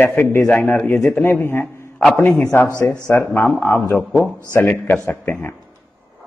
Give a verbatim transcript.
Graphic designer, ये जितने भी हैं अपने हिसाब से सर नाम आप जॉब को सेलेक्ट कर सकते हैं।